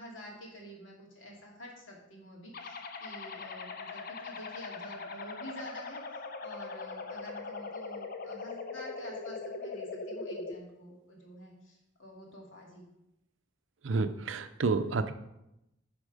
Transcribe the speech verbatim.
हज़ार के करीब मैं कुछ ऐसा खर्च सकती हूँ अभी कि मतलब क्योंकि देखिए अब जॉब लोड भी ज़्यादा है और अगर मैं कहूँ तो अ, हज़ार के आस-पास तक मैं दे सकती हूँ एक जन को जो है अ, वो तोहफ़ा जी। हुँ, तो आप